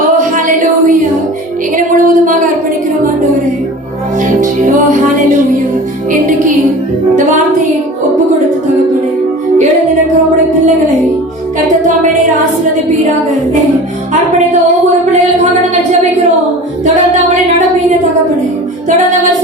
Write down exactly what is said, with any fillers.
ஓ ஹல்லேலூயா. எங்களை முழுவதுமாக அர்ப்பணிக்கிறோம் ஆண்டவரே. ஓ ஹல்லேலூயா. இன்றைக்கு இந்த வார்த்தையை ஒப்பு கொடுத்து தகப்பனே எழுந்து நிற்கிற உடைய பிள்ளைகளை கர்த்தர் தாமே ஆசீர்வதிப்பீராக. அர்ப்பணித்த ஒவ்வொரு பிள்ளைகளுக்காக நாங்கள் ஜெபிக்கிறோம். தொடர்ந்து அவங்களை நடப்பீங்க தகப்பனே. தொடர்ந்து